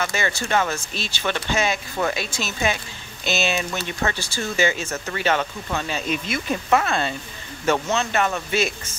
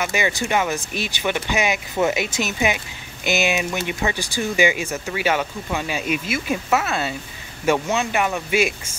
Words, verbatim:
They are two dollars each for the pack, for eighteen pack, and when you purchase two, there is a three dollar coupon. Now, if you can find the one dollar Vicks